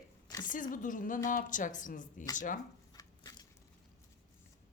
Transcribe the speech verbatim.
siz bu durumda ne yapacaksınız diyeceğim.